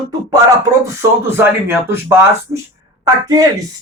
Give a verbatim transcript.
para a produção dos alimentos básicos, aqueles